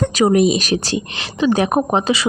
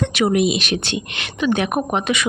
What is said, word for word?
তো চলেই এসেছি। তো দেখো কত